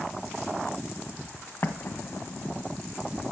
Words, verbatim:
(no speech)